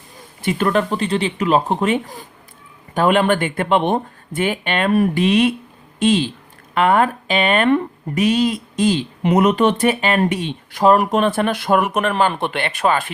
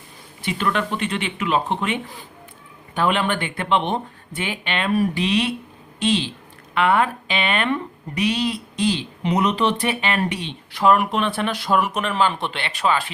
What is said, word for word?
চিত্রটার প্রতি যদি একটু লক্ষ্য করি তাহলে আমরা দেখতে পাবো যে এম ডি ই আর এম ডি ই মূলত হচ্ছে এন ডি ই। সরল কোণ আছে না, সরল কোণের মান কত? একশো আশি